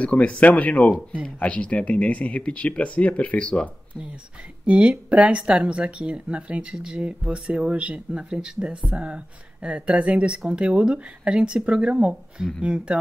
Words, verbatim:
e começamos de novo. É. A gente tem a tendência em repetir para se aperfeiçoar. Isso. E para estarmos aqui na frente de você hoje, na frente dessa... É, trazendo esse conteúdo, a gente se programou. Uhum. Então,